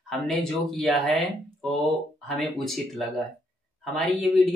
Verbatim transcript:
हमने जो किया है वो हमें उचित लगा है। हमारी ये वीडियो